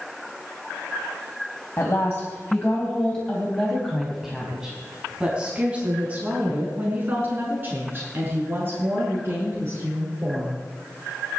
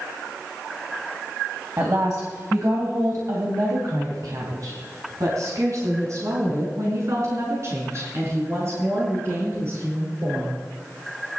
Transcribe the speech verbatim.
At last, he got a hold of another kind of cabbage, but scarcely had swallowed it when he felt another change, and he once more regained his human form.